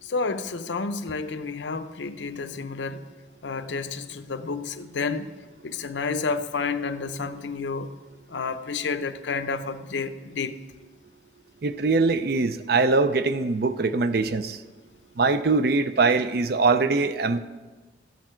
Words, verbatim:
So it sounds like and we have pretty the similar uh, tastes to the books. Then it's a nice of find and something you uh, appreciate that kind of a de- depth. It really is. I love getting book recommendations. My to read pile is already empty.